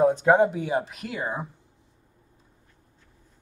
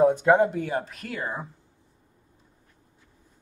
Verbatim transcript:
So it's going to be up here.